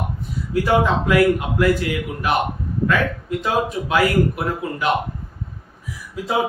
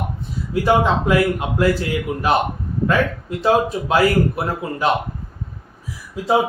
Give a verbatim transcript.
without applying apply చేయకుండా, right, without buying కొనకుండా, without